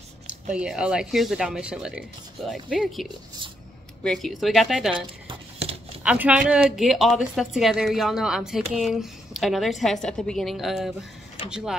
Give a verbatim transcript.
But yeah, oh, like here's the Dalmatian litter. So like very cute, very cute. So we got that done. I'm trying to get all this stuff together. Y'all know I'm taking another test at the beginning of July.